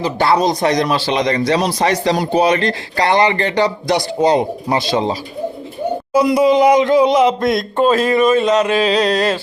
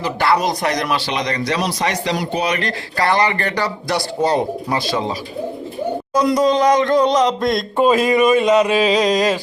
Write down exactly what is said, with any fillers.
কিন্তু ডাবল সাইজের মাশাআল্লাহ দেখেন, যেমন সাইজ তেমন quality, colour getup just wow মাশাআল্লাহ। বন্ধু লাল গোলাপি কহি রইলা রে।